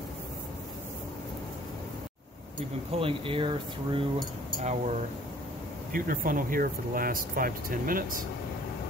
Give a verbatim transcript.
We've been pulling air through our Buechner funnel here for the last five to ten minutes.